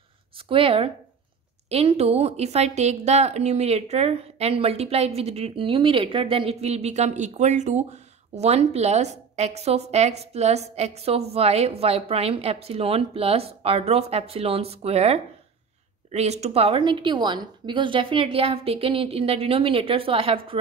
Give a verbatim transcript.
square into, if I take the numerator and multiply it with the numerator, then it will become equal to one plus x of x plus x of y, y prime epsilon plus order of epsilon square raised to power negative one, because definitely I have taken it in the denominator, so I have to